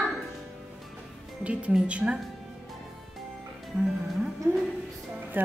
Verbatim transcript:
Ритмично. Угу.